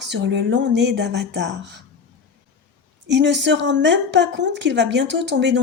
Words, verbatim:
sur le long nez d'Avatar. Il ne se rend même pas compte qu'il va bientôt tomber dans